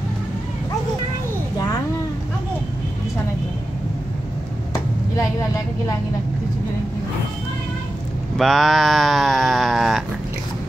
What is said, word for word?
Ya. Di sana itu. Gila, gila, lihat ke gila, gila. Tujuh gila. Ba.